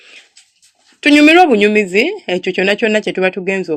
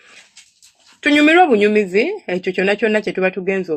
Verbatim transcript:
Tunyumirwa bunyumizi ekyo kyonna kyonna kye tuba tugenza